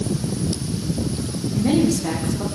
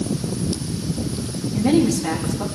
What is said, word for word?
In many respects,